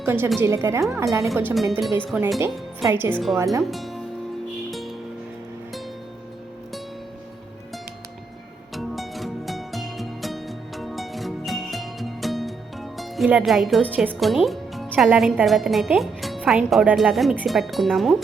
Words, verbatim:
కొంచెం జీలకర్ర అలానే కొంచెం మెంతులు వేసుకొని అయితే ఫ్రై చేసుకోవాలి. ఇలా డ్రై రోస్ట్ చేసుకొని చల్లారిన తర్వాతనైతే ఫైన్ పౌడర్ లాగా మిక్సీ పట్టుకున్నాము.